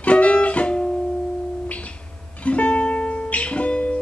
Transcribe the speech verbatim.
(no speech)